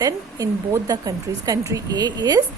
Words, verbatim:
ten in both the countries. Country A is